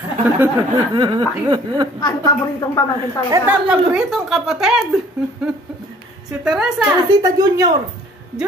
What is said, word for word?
Ang paboritong pamangkin talaga. Ito ang paboritong kapatid. Si Teresa. Si Tita Junior.